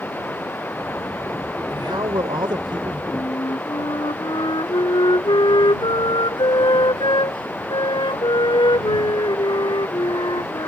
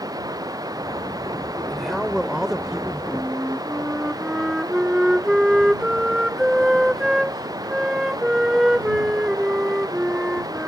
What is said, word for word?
And how will all the people